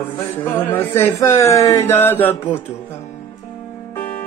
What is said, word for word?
Chama sem feira da Portugal.